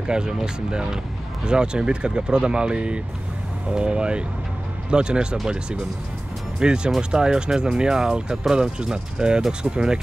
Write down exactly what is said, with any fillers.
Kažem, osim da je ono, žao će mi biti kad ga prodam, ali ovaj, doće nešto bolje sigurno. Vidit ćemo šta, još ne znam ni ja, ali kad prodam ću znat, e, dok skupim neki